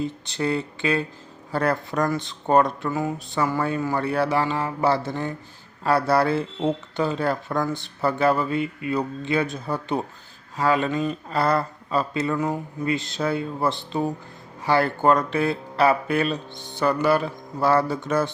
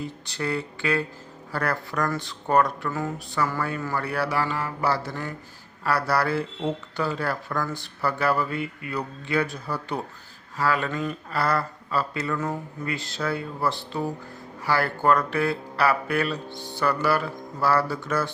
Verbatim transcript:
છે કે રેફરન્સ કોર્ટનું સમય મર્યાદાના બાદને આધારે ઉક્ત રેફરન્સ ફગાવવી યોગ્ય જ હતું. હાલની આ અપીલનું વિષય વસ્તુ હાઈકોર્ટે આપેલ સદર વાદગ્રસ્ત